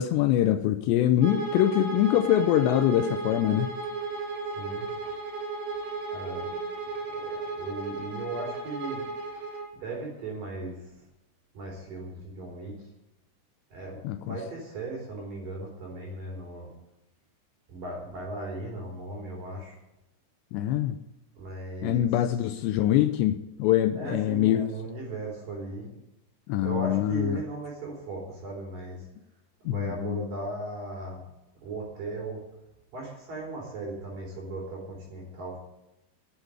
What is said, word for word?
dessa maneira, porque nu- creio que nunca foi abordado dessa forma, né? Sim. Ah, e, e eu acho que deve ter mais, mais filmes de John Wick. É, Ah, com vai cer- ter série, se eu não me engano, também, né? No Ba- Bailarina, o nome, eu acho. Ah, é em base Mas do John Wick? Ou é, é é assim, é meio. no universo ali. Eu acho que ele Ah, não vai ser o foco, sabe? Mas vai hum, abordar o hotel. Eu acho que saiu uma série também sobre o Hotel Continental.